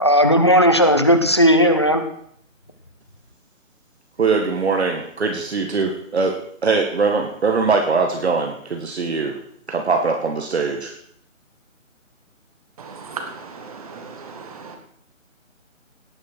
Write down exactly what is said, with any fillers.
Uh, good morning, Sean. It's good to see you here, man. Julio, good morning. Great to see you too. Uh, hey, Reverend, Reverend Michael, how's it going? Good to see you. Come popping up on the stage.